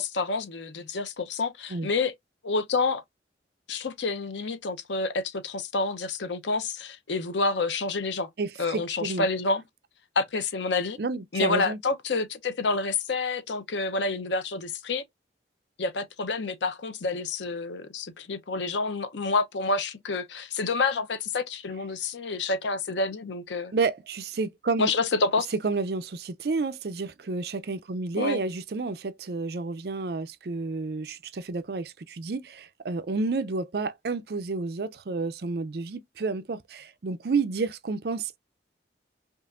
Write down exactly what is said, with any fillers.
transparence de de dire ce qu'on ressent, Mmh. mais pour autant, je trouve qu'il y a une limite entre être transparent, dire ce que l'on pense et vouloir, heu, changer les gens. Heu, on ne change pas Effectivement. les gens. Après, c'est mon avis, Non, mais tu mais as voilà, raison. tant que te tout est fait dans le respect, tant que voilà, il y a une ouverture d'esprit, il y a pas de problème, mais par contre d'aller se se plier pour les gens, non, moi pour moi, je trouve que c'est dommage en fait, c'est ça qui fait le monde aussi et chacun a ses avis donc heu, Beh, tu sais, moi je comme sais pas ce que tu en penses? c'est comme la vie en société, hein, c'est-à-dire que chacun est comme il est Ouais. et justement, en fait, heu, j'en reviens à ce que je suis tout à fait d'accord avec ce que tu dis, heu, on ne doit pas imposer aux autres, heu, son mode de vie, peu importe. Donc oui, dire ce qu'on pense